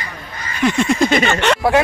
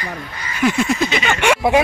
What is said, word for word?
Pakain